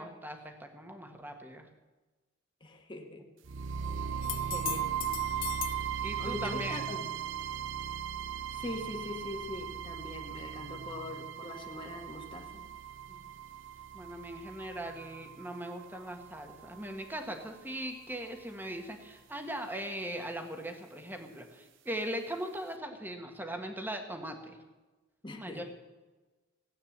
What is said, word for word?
Taza está como más rápido. Y tú también. Sí, sí, sí, sí, sí. También me decanto por, por la semana de mostaza. Bueno, a mí en general no me gustan las salsas. Mi única salsa sí que si me dicen, ah, ya, eh, a la hamburguesa, por ejemplo, que le echamos toda la salsa y no, solamente la de tomate. Mayor.